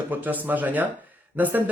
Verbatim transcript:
podczas smażenia. Następne